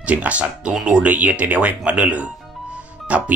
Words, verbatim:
jeung asa tunduh deui ieu teh dewek mah deuleuh. Tapi